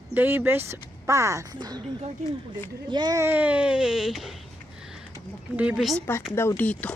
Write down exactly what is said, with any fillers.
the best path. Yay! The best path daw dito.